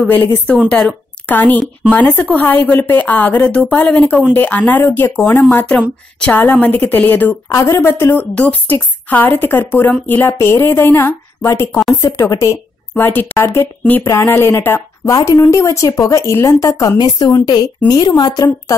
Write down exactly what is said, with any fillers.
వెలిగిస్తూ ఉంటారు. కానీ మనసుకు హాయిగొలిపే ఆ అగరధూపాల వెనుక ఉండే అనారోగ్య కోణం మాత్రం చాలా మందికి తెలియదు. అగరబత్తులు, ధూప్ స్టిక్స్, హారతి కర్పూరం ఇలా పేరేదైనా వాటి కాన్సెప్ట్ ఒకటే. వాటి టార్గెట్ మీ ప్రాణాలేనట. వాటి నుండి వచ్చే పొగ ఇల్లంతా కమ్మేస్తూ ఉంటే మీరు మాత్రం